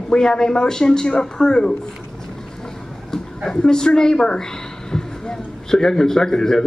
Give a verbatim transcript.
We have a motion to approve. Mister Neighbor. So you haven't been seconded, have